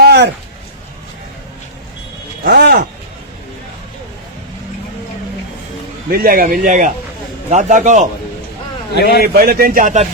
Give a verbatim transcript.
हाँ मिल जाएगा मिल जाएगा रात दाखव आणि बैल त्यांच्या हातात